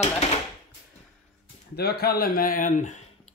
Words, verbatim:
Det var Kalle med en